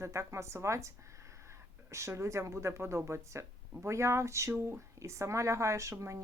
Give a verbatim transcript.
не так масувати, що людям буде подобатися. Бо я вчу і сама лягаю, щоб мені